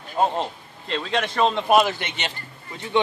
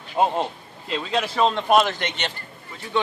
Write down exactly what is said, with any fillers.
Oh, oh. Okay, we got to show him the Father's Day gift. Would you go